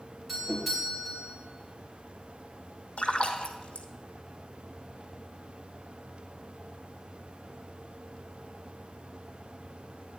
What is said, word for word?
(no speech)